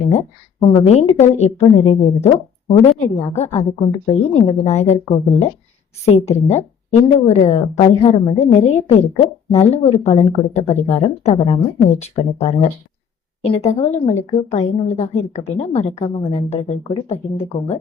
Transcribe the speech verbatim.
உங்க வேண்டுதல் எப்போ நிறைவேறுதோ உடனடியாக அதை கொண்டு போய் நீங்க விநாயகர் கோவில்ல சேர்த்துருங்க. இந்த ஒரு பரிகாரம் வந்து நிறைய பேருக்கு நல்ல ஒரு பலன் கொடுத்த பரிகாரம். தவறாம முயற்சி பண்ணி பாருங்க. இந்த தகவல் உங்களுக்கு பயனுள்ளதாக இருக்கு அப்படின்னா மறக்காம உங்க நண்பர்கள் கூட பகிர்ந்துக்கோங்க.